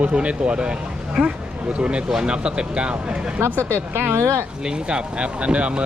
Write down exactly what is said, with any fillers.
บลูทูธในตัวด้วยฮะบลูทูธในตัวนับสเต็ปเก้านับสเต็ปเก้าด้วยลิงก์กับแอป Under Armour